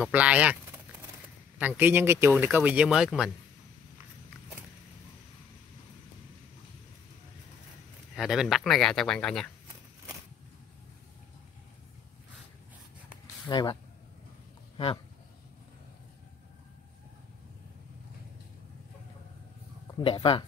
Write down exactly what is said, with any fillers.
một like ha, đăng ký nhấn cái chuông để có video mới của mình. À, để mình bắt nó ra cho các bạn coi nha. Đây bạn, không? Cũng đẹp ha.